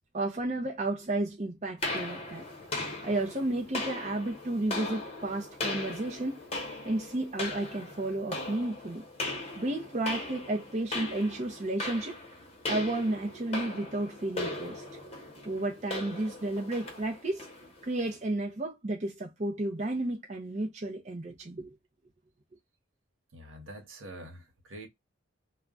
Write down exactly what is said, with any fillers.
often have an outsized impact over time. I also make it a habit to revisit past conversation and see how I can follow up meaningfully. Being proactive and patient ensures relationship evolve naturally without feeling forced. Over time, this deliberate practice creates a network that is supportive, dynamic, and mutually enriching. Yeah, that's a great